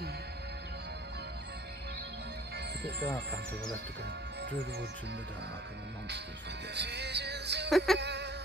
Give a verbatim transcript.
A bit dark, so we'll have to go through the woods in the dark and the monsters will get